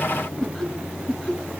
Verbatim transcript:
(no speech)